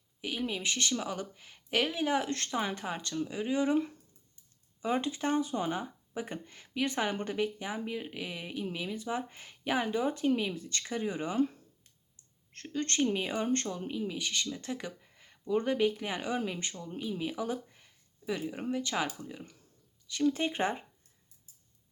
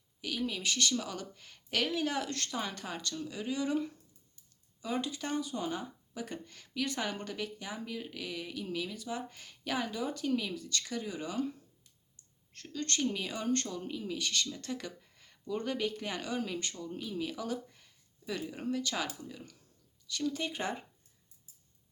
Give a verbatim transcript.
ve ilmeğimi şişime alıp evvela üç tane tarçınımı örüyorum. Ördükten sonra bakın bir tane burada bekleyen bir e, ilmeğimiz var. Yani dört ilmeğimizi çıkarıyorum. Şu üç ilmeği örmüş olduğum ilmeği şişime takıp burada bekleyen örmemiş olduğum ilmeği alıp örüyorum ve çarpılıyorum. Şimdi tekrar